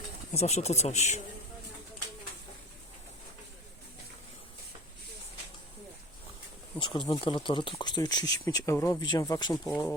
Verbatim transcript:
Zawsze to coś. Na przykład wentylatory to kosztuje trzydzieści pięć euro. Widziałem w Action po